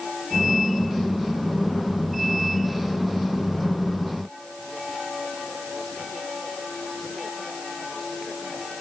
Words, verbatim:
(no speech)